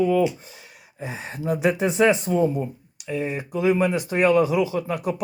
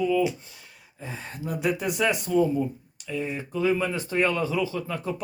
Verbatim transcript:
На ДТЗ своєму, коли в мене стояла грохотна копалка,